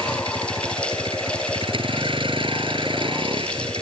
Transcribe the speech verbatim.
(no speech)